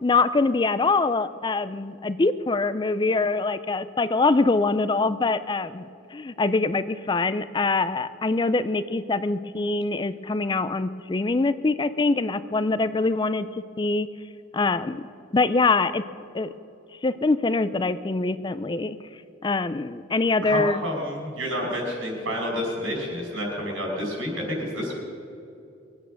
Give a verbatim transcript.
not going to be at all um, a deep horror movie or like a psychological one at all, but um, I think it might be fun. Uh, I know that Mickey seventeen is coming out on streaming this week, I think, and that's one that I really wanted to see. Um, but yeah, it's, it's just been Sinners that I've seen recently. Um, any other? How come you're not mentioning Final Destination? Isn't that coming out this week? I think it's this week.